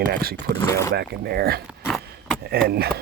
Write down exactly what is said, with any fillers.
and actually put a nail back in there and